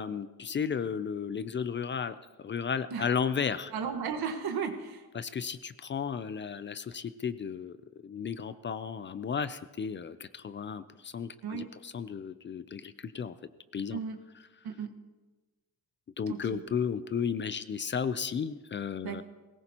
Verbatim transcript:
Hem, tu sais le le l'exode rural rural à l'envers. À l'envers, ouais. Parce que si tu prends, heu, la la société de mes grands-parents à moi, c'était, heu, quatre-vingts pour cent, quatre-vingt-dix Oui. pour cent de de d'agriculteurs en fait, de paysans. Mmh mh. Mmh mh. Donc, heu, on OK. peut on peut imaginer ça aussi, heu D'acc